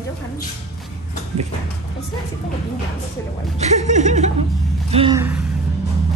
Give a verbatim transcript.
Johan. ¿De qué? O sea, así como que ya no se lo vale.